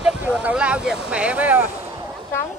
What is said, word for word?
Chất chùa tào lao về mẹ phải không? Sống